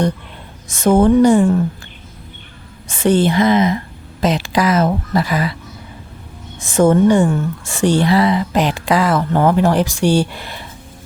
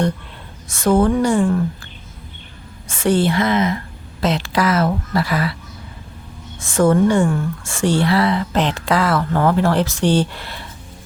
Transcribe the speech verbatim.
ศูนย์หนึ่งสี่ห้าแปดเก้านะคะศูนย์หนึ่งสี่ห้าแปดเก้าเนาะพี่น้อง เอฟ ซี